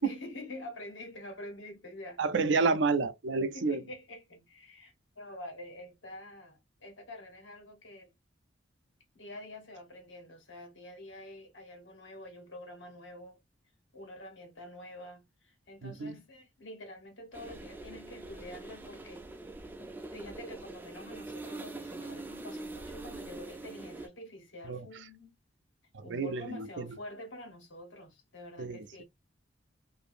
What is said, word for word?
Aprendiste, aprendiste ya. Aprendí a la mala la lección. No, vale, esta, esta carrera es algo que día a día se va aprendiendo, o sea, día a día hay, hay algo nuevo, hay un programa nuevo, una herramienta nueva. Entonces, Ujú. eh, literalmente todos los días tienes que estudiarla porque fíjate que por lo menos a nosotros nos pasó, nos pasó mucho cuando llegó la inteligencia artificial, fue Uf, un, un golpe horrible, me demasiado imagino. fuerte para nosotros, de verdad que Sí, sí. sí.